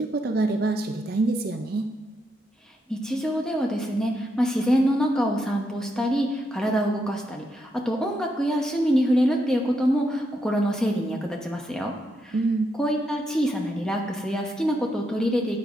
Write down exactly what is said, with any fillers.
ることがあれば知りたいんですよね。日常ではですね、まあ、自然の中を散歩したり体を動かしたり、あと音楽や趣味に触れるっていうことも心の整理に役立ちますよ。うん、こういった小さなリラックスや好きなことを取り入れてい